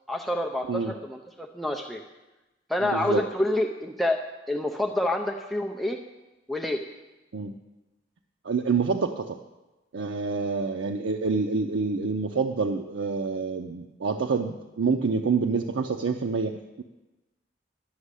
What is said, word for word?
عشرة أربعتاشر تمنتاشر اتنين وعشرين. فانا عاوزك تقول لي انت المفضل عندك فيهم ايه وليه؟ مم. المفضل قطر. آه يعني ال- ال- ال- المفضل آه اعتقد ممكن يكون بالنسبه خمسة وتسعين في المية